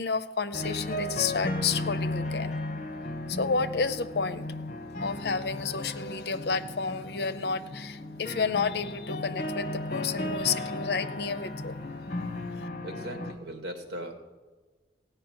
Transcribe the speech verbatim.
of conversation, they just start scrolling again. So what is the point of having a social media platform? You are not, if you are not able to connect with the person who is sitting right near with you. Exactly. Well, that's the